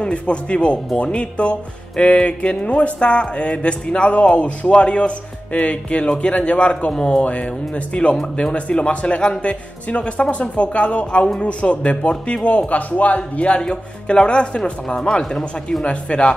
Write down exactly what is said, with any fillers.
Un dispositivo bonito, eh, que no está eh, destinado a usuarios eh, que lo quieran llevar como eh, un estilo, de un estilo más elegante, sino que está más enfocado a un uso deportivo o casual, diario, que la verdad es que no está nada mal. Tenemos aquí una esfera